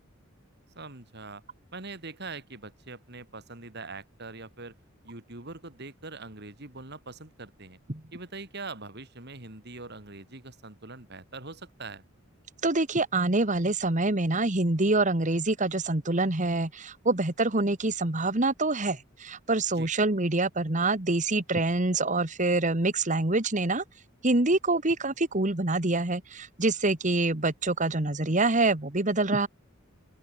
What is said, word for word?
समझा। मैंने देखा है कि बच्चे अपने पसंदीदा एक्टर या फिर यूट्यूबर को देखकर अंग्रेजी बोलना पसंद करते हैं। ये बताइए, क्या भविष्य में हिंदी और अंग्रेजी का संतुलन बेहतर हो सकता है? तो देखिए आने वाले समय में ना हिंदी और अंग्रेजी का जो संतुलन है वो बेहतर होने की संभावना तो है। पर जी। सोशल मीडिया पर ना देसी ट्रेंड्स और फिर मिक्स लैंग्वेज ने ना हिंदी को भी काफी कूल बना दिया है, जिससे कि बच्चों का जो नजरिया है वो भी बदल रहा है।